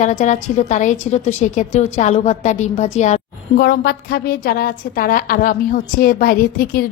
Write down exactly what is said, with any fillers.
যারা যারা ছিল তারাই ছিল। তো সেই ক্ষেত্রে হচ্ছে আলু ভর্তা, ডিম ভাজি আর গরম ভাত খাবে যারা আছে তারা। আর আমি হচ্ছে বাইরে থেকে